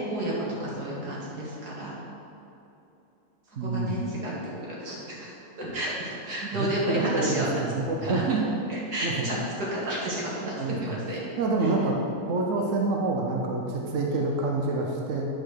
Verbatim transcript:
大山とかそういう感じですから。そこがね、うん。違ってくる。どうでもいい話をね、そうか。なんか、熱く語ってしまった。すそうですか。みません。いや、でもなんか、東上線の方がなんか落ち着いてる感じがして、